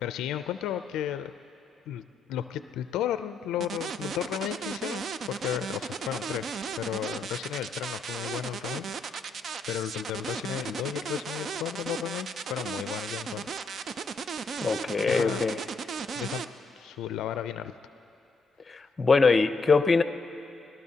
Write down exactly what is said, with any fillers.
Pero sí, yo encuentro que los que todos los, los dos remakes que hicieron, porque fueron tres, pero el Resident Evil tres no fue muy bueno el remake, pero el del Resident Evil dos y el Resident Evil cuatro, los remakes, fueron muy buenos, yo encuentro. Ok, ok. Dejan su, la vara bien alta. Bueno, ¿y qué opinas